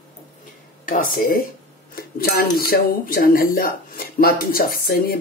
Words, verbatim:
Kasi, John Shaw, John Hella, Martin Schaffseni,